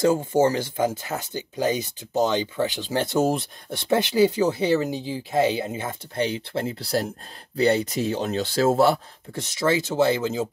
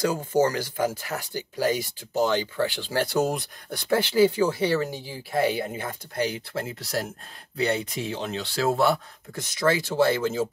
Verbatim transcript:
Silver Forum is a fantastic place to buy precious metals, especially if you're here in the U K and you have to pay twenty percent V A T on your silver, because straight away when you're